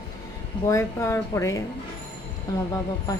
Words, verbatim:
ভয় পাওয়ার পরে আমার বাবা